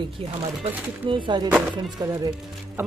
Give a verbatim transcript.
देखिए हमारे पास कितने सारे डिफरेंट कलर है। अब